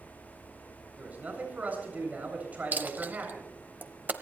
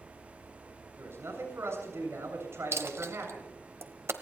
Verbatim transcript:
There is nothing for us to do now but to try to make her happy.